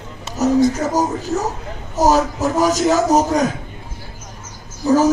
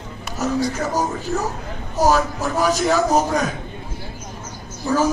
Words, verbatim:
administramos और प्रवासी हैं वो अपने